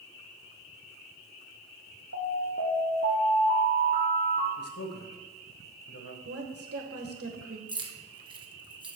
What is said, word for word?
One step by step creep.